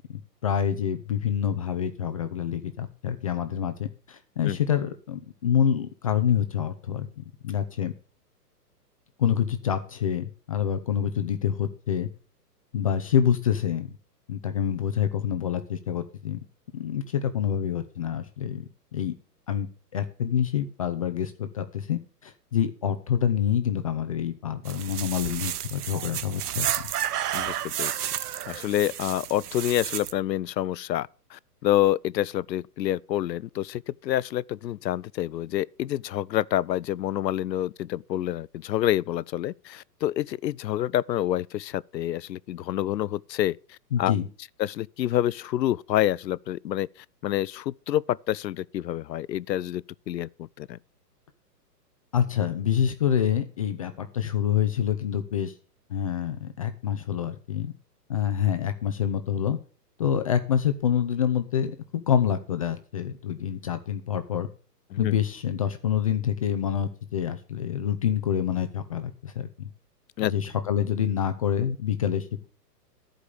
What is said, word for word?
প্রায় যে বিভিন্নভাবে ঝগড়াগুলা লেগে যাচ্ছে আরকি আমাদের মাঝে। অ্যা হুম, সেটার উম মূল কারণই হচ্ছে অর্থ আরকি। যাচ্ছে কোনো কিছু চাচ্ছে, আবার কোনো কিছু দিতে হচ্ছে বা সে বুঝতেছে, উম তাকে আমি বোঝায় কখনো বলার চেষ্টা করতেছি। উম সেটা কোনোভাবেই হচ্ছে না আসলে। এই আমি একটা জিনিসেই বারবার গেস করতে পারতেছি যে এই অর্থটা নিয়েই কিন্তু আমাদের এই বারবার মনোমালিন্য বা ঝগড়াটা হচ্ছে আরকি। বুঝতে পেরেছি। আসলে আ অর্থ নিয়ে আসলে আপনার মেইন সমস্যা। তো এটা আসলে আপনি ক্লিয়ার করলেন। তো সেক্ষেত্রে আসলে একটা জিনিস জানতে চাইবো যে, এই যে ঝগড়াটা বা এই যে মনোমালিন্য যেটা বললেন আরকি, ঝগড়াই বলা চলে। তো এই যে এই ঝগড়াটা আপনার ওয়াইফের সাথে আসলে কি ঘন, ঘন হচ্ছে? আর জি। সেটা আসলে কিভাবে শুরু হয় আসলে আপনার মানে, মানে সূত্রপাতটা আসলে এটা কিভাবে হয়? এটা যদি একটু ক্লিয়ার করতেন আরকি। আচ্ছা, বিশেষ করে এই ব্যাপারটা শুরু হয়েছিল কিন্তু বেশ হ্যাঁ, এক মাস হলো আরকি। আ হ্যাঁ, এক মাসের মতো হলো। তো এক মাসের পনেরো দিনের মধ্যে খুব কম লাগতো দেখা যাচ্ছে দুই দিন, চার দিন পর, পর হুম, বেশ দশ পনেরো দিন থেকে মনে হচ্ছে যে আসলে রুটিন করে মনে হয় ঝগড়া লাগতেছে আরকি। যে আচ্ছা। সকালে যদি না করে বিকালে সে